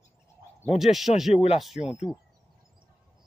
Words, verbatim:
Bon Dieu changer relation tout.